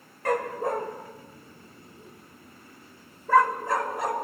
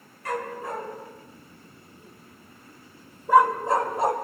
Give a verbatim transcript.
(no speech)